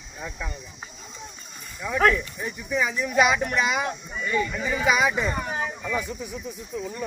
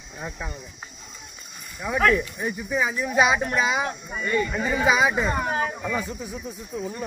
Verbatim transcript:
சுத்து அஞ்சு நிமிஷம் ஆட்டும்டா, அஞ்சு நிமிஷம் ஆட்டு. சுத்து சுத்து சுத்து உள்ள